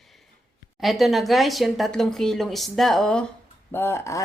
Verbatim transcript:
Ito na guys, yung tatlong kilong isda, oh. Ba,